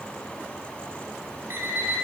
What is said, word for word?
(no speech)